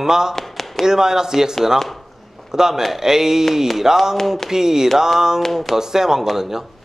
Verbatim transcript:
마 일 마이너스 이 엑스 되나? 그 다음에 A랑 B랑 덧셈한 거는요?